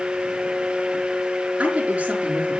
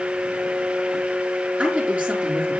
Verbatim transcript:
I could do something with a